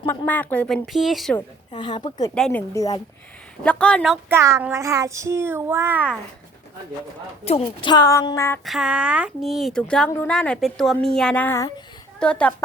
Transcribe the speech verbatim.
มากๆเลยเป็นพี่สุดนะคะเพิ่งเกิดได้หนึ่งเดือนแล้วก็น้องกลางนะคะชื่อว่าถุงทองนะคะนี่ถุงทองดูหน้าหน่อยเป็นตัวเมียนะคะตัวต่อไป